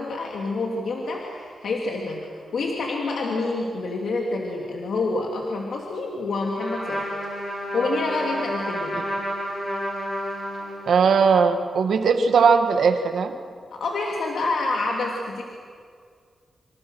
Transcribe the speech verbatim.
بقى ان هو في اليوم ده هيسرق الملك ويستعين بقى بمين؟ بالاثنين التانيين اللي هو اكرم حسني ومحمد صلاح. ومن هنا بقى بيبدا الفيلم. اه وبيتقفشوا طبعا في الاخر ها. اه بيحصل بقى عبث كتير